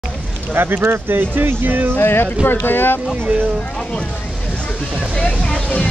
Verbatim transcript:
Happy birthday to you. Hey, happy, happy birthday, App. To you.